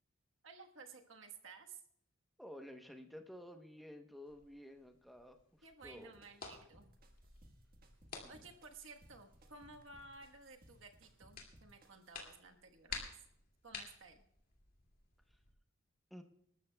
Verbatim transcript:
Hola José, ¿cómo estás? Hola, Vicharita, todo bien, todo bien acá, Qué bueno, justo. me alegro. Oye, por cierto, ¿cómo va lo de tu gatito que me contabas la anterior vez? ¿Cómo está él?